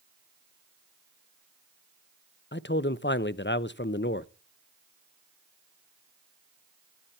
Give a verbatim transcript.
I told him finally that I was from the north.